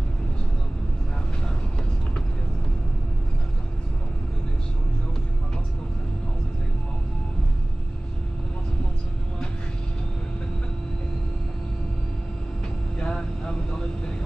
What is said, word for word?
Ja, nou dan ben ik